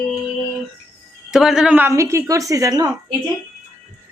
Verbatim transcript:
তোমার জন্য মাম্মি কি করছি জানো? এই যে